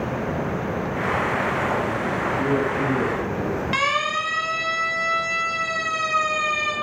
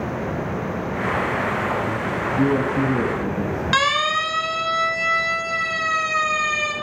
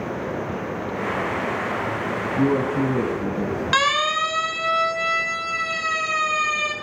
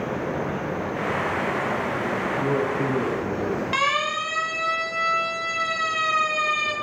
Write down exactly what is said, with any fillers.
You are